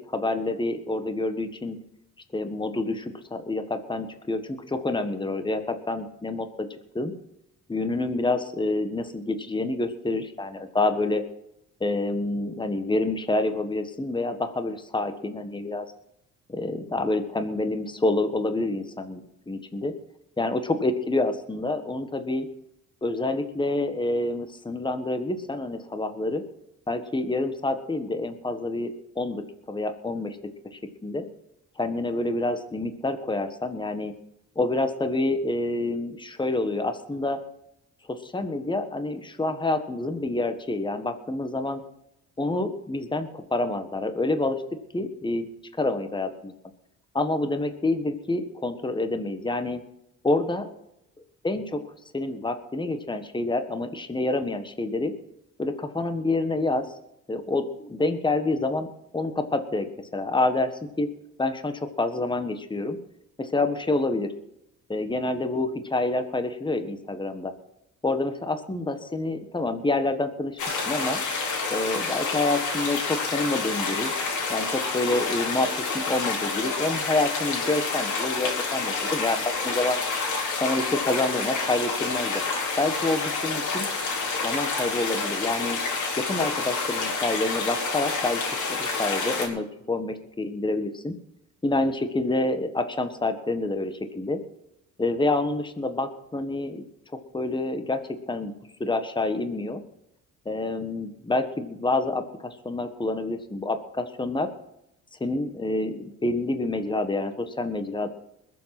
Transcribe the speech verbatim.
haberleri orada gördüğü için, işte, modu düşük sa yataktan çıkıyor. Çünkü çok önemlidir o yataktan ne modda çıktığın, gününün biraz, eee, nasıl geçeceğini gösterir. Yani daha böyle, emm, hani, verimli şeyler yapabilirsin veya daha böyle sakin, hani, biraz, eee, daha böyle tembelimsi ola olabilir insan gün içinde. Yani o çok etkiliyor aslında. Onu tabii özellikle, eee, sınırlandırabilirsen, hani, sabahları belki yarım saat değil de en fazla bir on dakika veya on beş dakika şeklinde kendine böyle biraz limitler koyarsan, yani, o biraz tabii, emm, şöyle oluyor. Aslında sosyal medya, hani, şu an hayatımızın bir gerçeği. Yani, baktığımız zaman onu bizden koparamazlar. Öyle bir alıştık ki, eee, çıkaramayız hayatımızdan. Ama bu demek değildir ki kontrol edemeyiz. Yani, orada en çok senin vaktini geçiren şeyler ama işine yaramayan şeyleri böyle kafanın bir yerine yaz. Eee, o denk geldiği zaman onu kapat direkt mesela. A, dersin ki ben şu an çok fazla zaman geçiriyorum. Mesela bu şey olabilir, eee, genelde bu hikâyeler paylaşılıyor ya Instagram'da. Orada mesela aslında seni tamam bir yerlerden tanışmışsın ama, eee, belki hayatında çok tanımadığın biri, yani çok böyle, eee, muhabbetin olmadığı biri, onun hayatını görsen bile görmesen de olur. Yani baktığın zaman sana bir şey kazandırmaz, kaybettirmez de. Belki o bir senin için zaman kaybı olabilir. Yani yakın arkadaşlarının hikâyelerine bakarak belki kısa sayede on dakika, on beş dakikaya indirebilirsin. Yine aynı şekilde akşam saatlerinde de öyle şekilde. Eee, veya onun dışında baktın, hani, çok böyle gerçekten bu süre aşağıya inmiyor. Emm, belki bazı aplikasyonlar kullanabilirsin. Bu aplikasyonlar senin, eee, belli bir mecrada, yani sosyal mecra